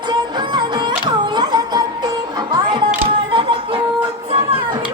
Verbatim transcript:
చేతులనే హోయల కట్టి వాడ వాడలకు ఉత్సవాన్ని